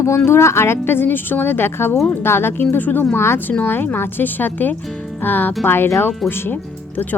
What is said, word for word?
বন্ধুরা আরেকটা জিনিস তোমাদের দেখাবো। দাদা কিন্তু শুধু মাছ নয়, মাছের সাথে পায়রাও পোষে। তো